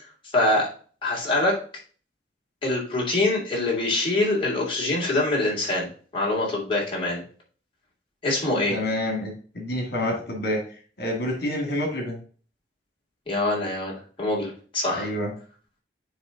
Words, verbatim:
فهسألك البروتين اللي بيشيل الأكسجين في دم الإنسان، معلومة طبية كمان، اسمه إيه؟ تمام، اديني في المعلومات الطبية. آه، بروتين الهيموجلوبين. يا ولا يا ولا هيموجلوبين صح. ايوه.